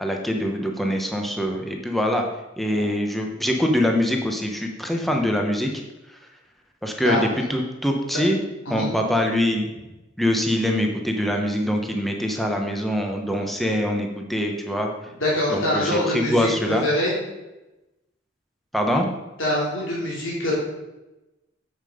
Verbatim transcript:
à la quête de, de connaissances. euh, Et puis voilà. Et je, j'écoute de la musique aussi. Je suis très fan de la musique parce que Ah, depuis tout, tout petit, mon mhm. papa, lui, lui aussi, il aime écouter de la musique. Donc, il mettait ça à la maison, on dansait, on écoutait, tu vois. D'accord, Donc, t'as euh, un j'ai genre de pris goût à musique cela. préféré? Pardon? T'as un goût de musique?